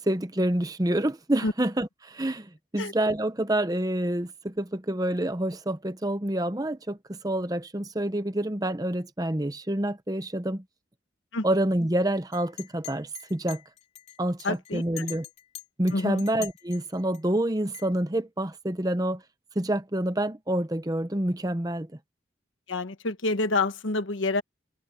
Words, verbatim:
sevdiklerini düşünüyorum. Bizlerle o kadar, eee, sıkı fıkı, böyle, hoş sohbet olmuyor ama çok kısa olarak şunu söyleyebilirim: Ben öğretmenliği Şırnak'ta yaşadım. Hı hı. Oranın yerel halkı kadar sıcak, Bak, alçak değil mi? gönüllü, Hı hı. mükemmel bir insan, o Doğu insanın hep bahsedilen o sıcaklığını ben orada gördüm, mükemmeldi. Yani, Türkiye'de de aslında bu yerel